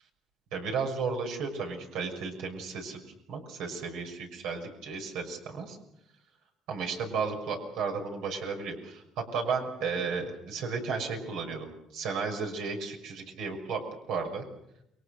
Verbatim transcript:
Ya, biraz zorlaşıyor tabii ki kaliteli temiz sesi tutmak, ses seviyesi yükseldikçe ister istemez. Ama, işte, bazı kulaklıklar da bunu başarabiliyor. Hatta ben, eee, lisedeyken şey kullanıyordum, Sennheiser C X üç yüz iki diye bir kulaklık vardı.